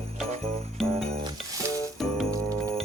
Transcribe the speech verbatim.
(no speech)